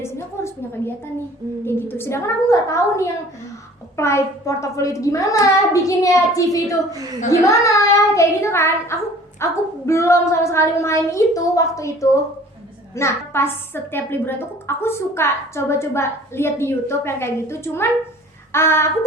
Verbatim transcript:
biasanya aku harus punya kegiatan nih, hmm. kayak gitu. Sedangkan aku nggak tahu nih yang apply portfolio itu gimana, bikinnya C V itu gimana, kayak gitu kan. Aku aku belum sama sekali memahami itu waktu itu. Nah, pas setiap liburan tuh aku, aku suka coba-coba lihat di YouTube yang kayak gitu. Cuman uh, aku